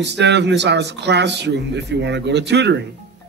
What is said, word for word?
Instead of Miss R's classroom, if you want to go to tutoring.